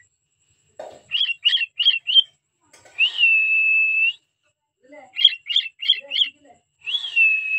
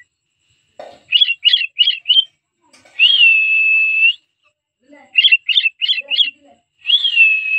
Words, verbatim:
(no speech)